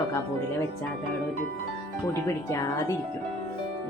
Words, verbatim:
വെക്കാൻ പൊടിയിൽ വെച്ചാൽ അതാണ് ഒരു പൊടി പിടിക്കാതിരിക്കും.